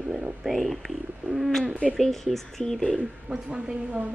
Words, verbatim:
Little baby. Mm, I think he's teething. What's one thing you love